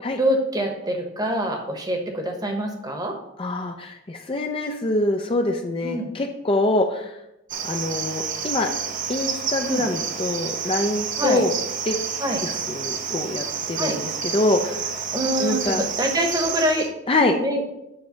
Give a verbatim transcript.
はい。どうやってやってるか教えてくださいますか？ああ、エスエヌエス、そうですね。うん。結構、あの、今、インスタグラムと ライン はい。とはい。X をやってるはい。んですけど、うーん、そ、なんかだいたいそのぐらいはい。ね